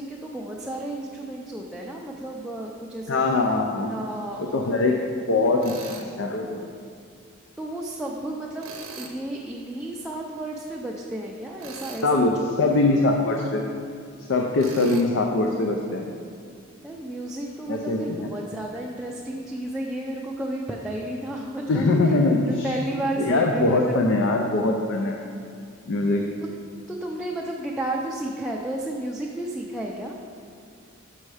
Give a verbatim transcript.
के तो बहुत सारे इंस्ट्रूमेंट्स होते हैं ना, मतलब अ, कुछ ऐसे हाँ हाँ हाँ, तबला वो तो हर और एक बहुत अच्छा है वो। तो वो सब मतलब ये इन्हीं सात वर्ड्स पे बजते हैं क्या? ऐसा ऐसा सब कुछ होता सब है? इन्हीं सात वर्ड्स पे, सब के सब इन सात वर्ड्स पे बजते हैं। यार म्यूजिक तो मतलब ऐसे फिर बहुत इंस्ट्रूमेंट ज़्यादा इंटरेस्टिंग चीज़ है, ये मेरे को कभी पता ही नहीं था मतलब मैं पहली बार यार सुन रही हूँ बहुत फन है, मतलब। यार बहुत फन है म्यूजिक। तो तो तुमने मतलब गिटार तो सीखा है, तो ऐसे म्यूजिक भी सीखा है क्या?